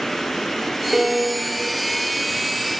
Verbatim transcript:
(no speech)